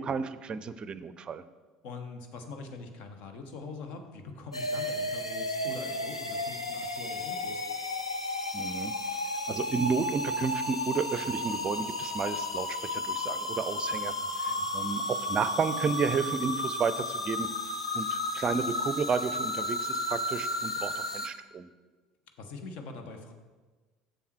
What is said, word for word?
lokalen Frequenzen für den Notfall. Und was mache ich, wenn ich kein Radio zu Hause habe? Wie bekomme ich dann unterwegs oder in Notunterkünften aktuelle Infos? Mhm. Also in Notunterkünften oder öffentlichen Gebäuden gibt es meist Lautsprecherdurchsagen oder Aushänge. Ähm, auch Nachbarn können dir helfen, Infos weiterzugeben. Und kleinere Kugelradio für unterwegs ist praktisch und braucht auch keinen Strom. Was ich mich aber dabei frage,